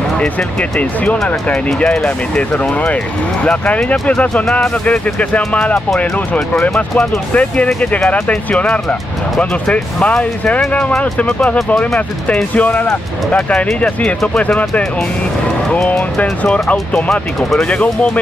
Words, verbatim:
es el que tensiona la cadenilla de la M T cero nueve. La cadenilla empieza a sonar, no quiere decir que sea mala por el uso. El problema es cuando usted tiene que llegar a tensionarla. Cuando usted va y dice, venga, hermano, usted me puede hacer el favor y me hace, tensiona la, la cadenilla. Sí, esto puede ser una, un, un tensor automático, pero llega un momento